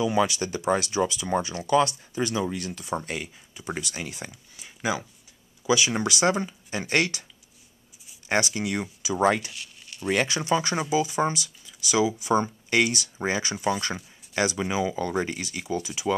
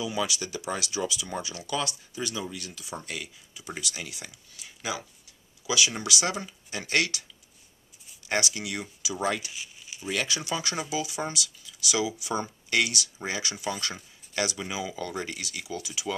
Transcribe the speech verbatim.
so much that the price drops to marginal cost, there is no reason to firm A to produce anything. Now, question number seven and eight, asking you to write reaction function of both firms. So firm A's reaction function, as we know already, is equal to twelve